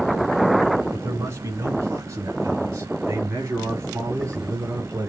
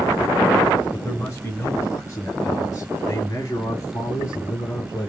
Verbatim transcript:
But there must be no clocks in that palace. They measure our follies and limit our pleasures.